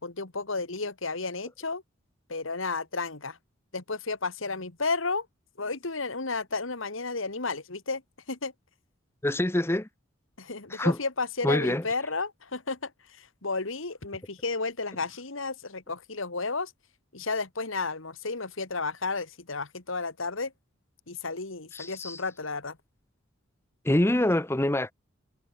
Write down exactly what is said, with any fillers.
junté un poco de lío que habían hecho, pero nada, tranca. Después fui a pasear a mi perro. Hoy tuve una, una, ta- una mañana de animales, ¿viste? Sí, sí, sí. Después fui a pasear a Muy mi bien. perro. Volví, me fijé de vuelta en las gallinas, recogí los huevos y ya después nada, almorcé y me fui a trabajar. Sí, trabajé toda la tarde y salí, salí hace un rato, la verdad. Y pues ni me